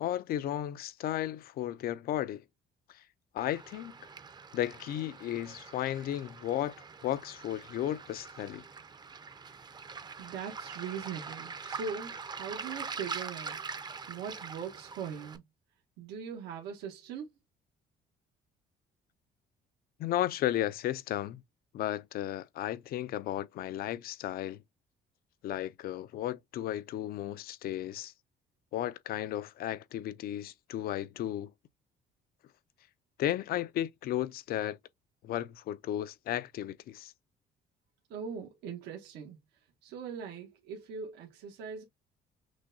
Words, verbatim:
or the wrong style for their body. I think the key is finding what works for your personality. That's reasonable. So, how do you figure out what works for you? Do you have a system? Not really a system, but uh, I think about my lifestyle, like uh, what do I do most days? What kind of activities do I do? Then I pick clothes that work for those activities. Oh, interesting. So, like, if you exercise